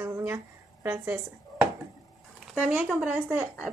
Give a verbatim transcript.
uña francesa. También compré este